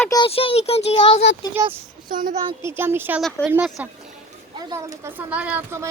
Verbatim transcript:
Arkadaşlar ilk önce Yağız'ı atlayacağız. Sonra ben atlayacağım inşallah ölmezsem. Evet arkadaşlar sen hala atlamaya